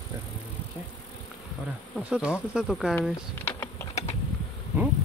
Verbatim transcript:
Ahora, non so se è stato cane. Mm?